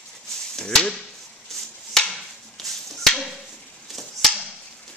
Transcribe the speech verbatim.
Good.